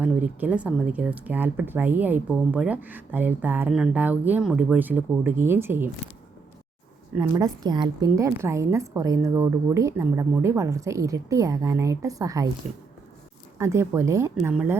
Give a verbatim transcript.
അവൻ ഒരിക്കലും സമ്മതിക്കരുത്. Scalp dry ആയി പോകുമ്പോൾ തലയിൽ താരനുണ്ടാവുകയും മുടിപൊഴിച്ചിൽ കൂടുകയും ചെയ്യും. നമ്മുടെ സ്കാൽപ്പിൻ്റെ ഡ്രൈനെസ് കുറയുന്നതോടുകൂടി നമ്മുടെ മുടി വളർച്ച ഇരട്ടിയാകാനായിട്ട് സഹായിക്കും. അതേപോലെ നമ്മൾ